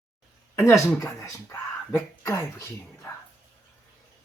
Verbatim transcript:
안녕하십니까 안녕하십니까 맥가이브 힐입니다.